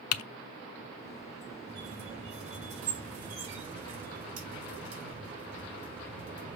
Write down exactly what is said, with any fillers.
(no speech)